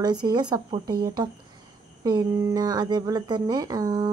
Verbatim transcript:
ചെയ്യുക, സപ്പോർട്ട് ചെയ്യുക കേട്ടോ. പിന്നെ അതേപോലെ തന്നെ